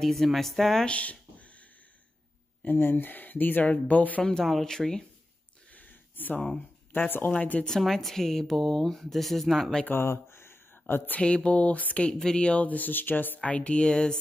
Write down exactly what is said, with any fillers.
these in my stash. And then these are both from Dollar Tree. So that's all I did to my table. This is not like a, a table skate video. This is just ideas